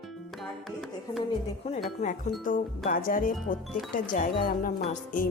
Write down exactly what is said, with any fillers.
এখানে আমি দেখুন এরকম এখন তো বাজারে প্রত্যেকটা জায়গায় আমরা মাছ এই